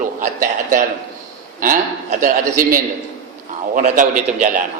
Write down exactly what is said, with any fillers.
atas atas ha atas atas simen tu. Ha, orang dah tahu dia tu berjalan. Ha,